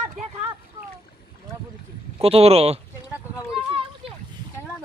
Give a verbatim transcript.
কত বড়?